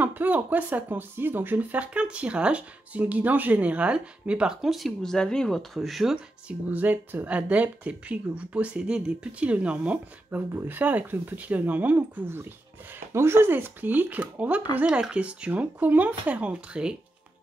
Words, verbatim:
un peu en quoi ça consiste. Donc je vais ne faire qu'un tirage, c'est une guidance générale, mais par contre si vous avez votre jeu, si vous êtes adepte et puis que vous possédez des petits Lenormand, bah vous pouvez faire avec le petit Lenormand que vous voulez. Donc je vous explique, on va poser la question, comment faire entrer